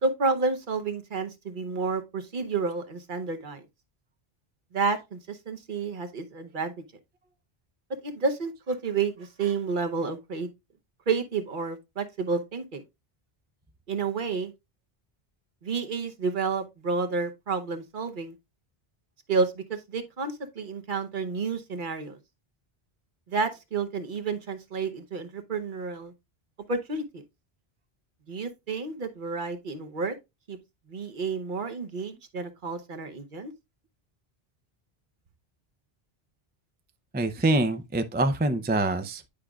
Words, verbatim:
So problem solving tends to be more procedural and standardized. That consistency has its advantages, but it doesn't cultivate the same level of creat- creative or flexible thinking. In a way, V As develop broader problem solving skills because they constantly encounter new scenarios. That skill can even translate into entrepreneurial opportunities. Do you think that variety in work keeps V A more engaged than a call center agent? I think it often does,